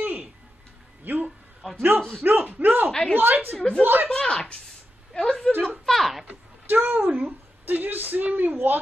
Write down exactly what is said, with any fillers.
You... Oh, no, no, no! I what? It was what? in the box! It was in Dude. the box! Dude! Did you see me walk